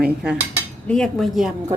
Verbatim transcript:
ค่ะเรียกว่ายำก็